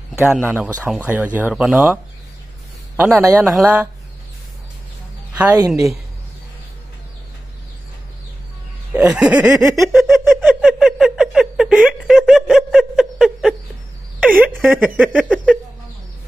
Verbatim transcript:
gan na na sam khayo je hor pano ana na ya nahla hai hindi